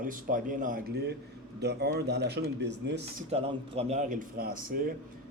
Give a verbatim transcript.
parler super bien anglais. De un, dans l'achat d'une business, si ta langue première est le français,